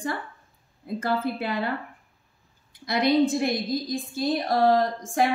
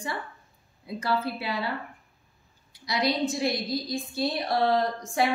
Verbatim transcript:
सा काफ़ी प्यारा अरेंज रहेगी। इसके